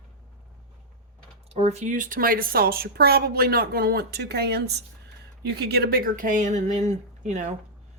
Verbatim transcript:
Or if you use tomato sauce, you're probably not going to want two cans. You could get a bigger can and then, you know,